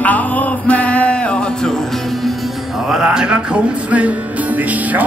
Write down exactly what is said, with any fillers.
Auf mehr Auto, aber dann über Kunst mit, und ich schau